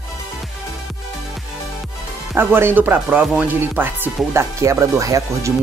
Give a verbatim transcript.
Agora indo para a prova onde ele participou da quebra do recorde mundial.